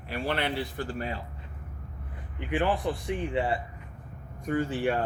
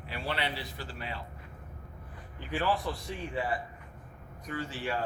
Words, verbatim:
and one end is for the male. You can also see that through the uh,